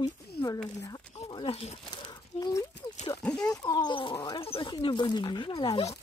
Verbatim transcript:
Oh là là, oh là là. Oui, ça. Oh, elle passe une bonne nuit, là là là.